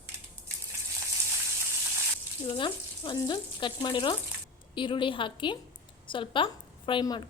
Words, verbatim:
ಇವಾಗ ಒಂದು ಕಟ್ ಮಾಡಿರೋ ಈರುಳ್ಳಿ ಹಾಕಿ ಸ್ವಲ್ಪ ಫ್ರೈ ಮಾಡಿ